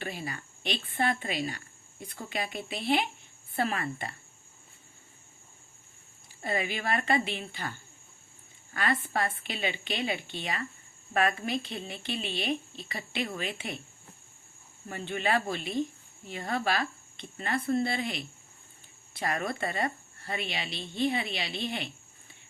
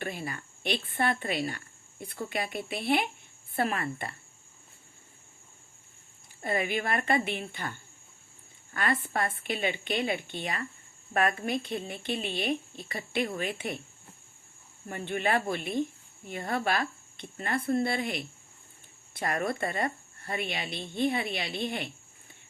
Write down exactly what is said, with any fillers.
रहना, एक साथ रहना, इसको क्या कहते हैं? समानता। रविवार का दिन था। आसपास के लड़के लड़कियां बाग में खेलने के लिए इकट्ठे हुए थे। मंजुला बोली, यह बाग कितना सुंदर है, चारों तरफ हरियाली ही हरियाली है।